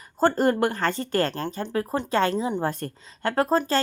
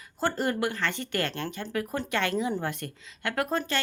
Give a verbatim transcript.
คนอื่นเบิ่งหาสิแตกหยังฉันเป็นคนจ่ายเงินว่าสิฉันเป็นคนจ่าย